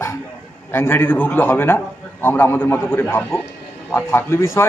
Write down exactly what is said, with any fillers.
অ্যাংজাইটিতে ভুগলে হবে না, আমরা আমাদের মতো করে ভাববো। আর থাকলে বিষয়